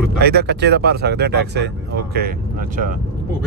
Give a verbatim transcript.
ਇਹਦਾ ਕੱਚੇ ਦਾ ਭਰ ਸਕਦੇ ਆ ਟੈਕਸ? ਓਕੇ, ਅੱਛਾ।